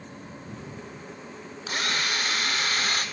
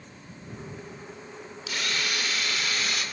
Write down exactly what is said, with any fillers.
(no speech)